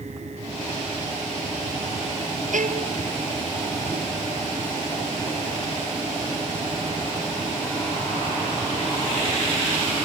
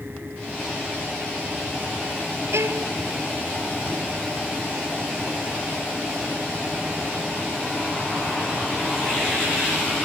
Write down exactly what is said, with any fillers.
(no speech)